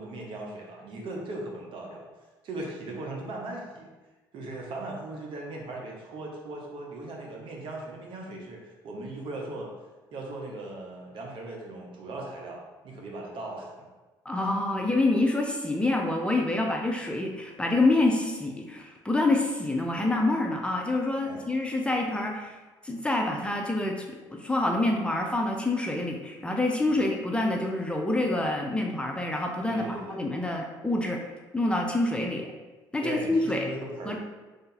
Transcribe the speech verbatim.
面胶水啊，一个这个可不能倒掉。这个洗的过程是慢慢洗，就是反反复复就在面团里面搓搓搓，留下那个面浆水。面浆水是我们一会儿要做要做那个凉皮儿的这种主要材料，你可别把它倒了。哦，因为你一说洗面，我我以为要把这水把这个面洗，不断的洗呢，我还纳闷儿呢啊，就是说其实是在一盆儿，再把它这个搓好的面团儿放到清水里，然后在清水里不断的就是揉这个面团儿呗，然后不断的把它里面的物质弄到清水里。那这个清水和